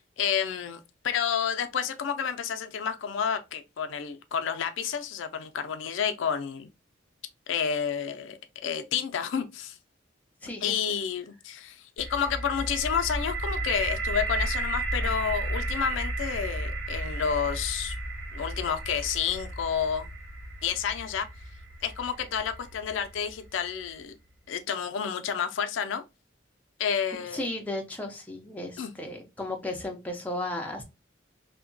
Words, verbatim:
Em, pero después es como que me empecé a sentir más cómoda que con el, con los lápices, o sea, con el carbonilla y con eh, eh, tinta. Sí, entiendo. Y, y como que por muchísimos años como que estuve con eso nomás, pero últimamente en los últimos que cinco, diez años ya, es como que toda la cuestión del arte digital eh, tomó como mucha más fuerza, ¿no? Eh, Sí, de hecho, sí. Este, como que se empezó a